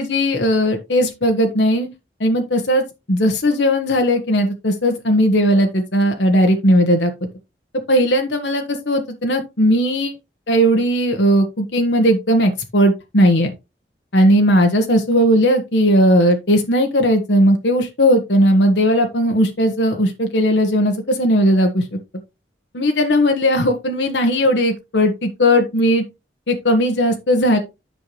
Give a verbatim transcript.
त्याची अ, टेस्ट बघत नाही आणि मग तसंच जसं जेवण झालंय की नाही, तर तसंच आम्ही देवाला त्याचा अ, डायरेक्ट नैवेद्य दाखवतो. तर पहिल्यांदा मला कसं होत होतं ना, मी काही एवढी अ, कुकिंगमध्ये एकदम एक्सपर्ट नाहीये आणि माझ्या सासूबाई बोलल्या, की अ, "टेस्ट नाही करायचं, मग ते उष्ट होतं ना, मग देवाला आपण उष्ट्याचं उष्ट केलेल्या जेवणाचं कसं नैवेद्य दाखवू शकतो?" मी त्यांना म्हणले, "अहो, पण मी नाही एवढी एक्सपर्ट. तिखट, मीठ हे कमी जास्त झालं"